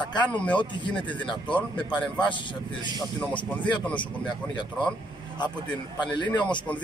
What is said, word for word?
Θα κάνουμε ό,τι γίνεται δυνατόν με παρεμβάσεις από την Ομοσπονδία των Νοσοκομιακών Γιατρών, από την Πανελλήνια Ομοσπονδία